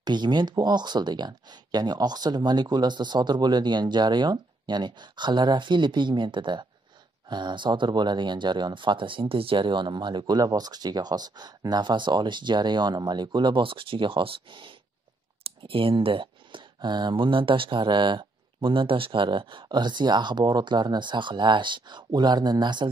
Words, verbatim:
Pigment bu oqsil degani. Ya'ni oqsil molekulasida sodir bo'ladigan jarayon, ya'ni xlorofil pigmentida sodir bo'ladigan jarayon fotosintez jarayoni molekula bosqichiga xos, nafas olish jarayoni molekula bosqichiga xos. Endi bundan tashqari, bundan tashqari irsiy axborotlarni saqlash, ularni nasl